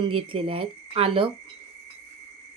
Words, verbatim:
घेतलेले आहेत. आलं